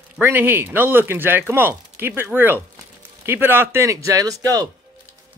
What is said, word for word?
Bring the heat. No looking, Jay. Come on. Keep it real. Keep it authentic, Jay. Let's go.